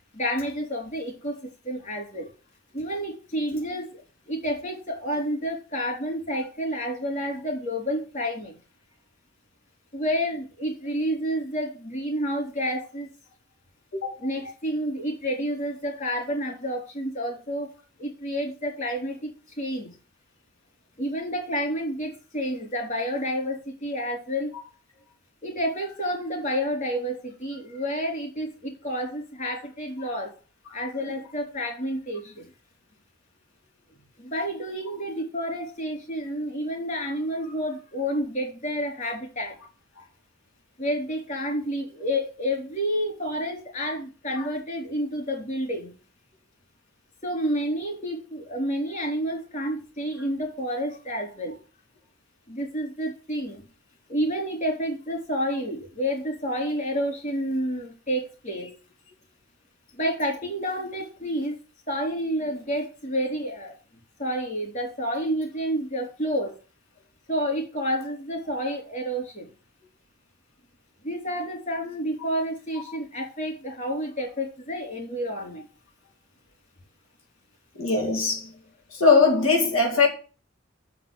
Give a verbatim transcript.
damages of the ecosystem as well. Even it changes, it affects on the carbon cycle as well as the global climate, where it releases the greenhouse gases. Next thing, it reduces the carbon absorptions also. It creates the climatic change. Even the climate gets changed, the biodiversity as well. It affects on the biodiversity where it is it causes habitat loss as well as the fragmentation. By doing the deforestation, even the animals won't, won't get their habitat where they can't live. E- Every forest are converted into the building. So many people, many animals can't stay in the forest as well. This is the thing. Even it affects the soil, where the soil erosion takes place. By cutting down the trees, soil gets very uh, sorry, the soil nutrients uh, flows, so it causes the soil erosion. These are the some deforestation affect how it affects the environment. Yes. So this affect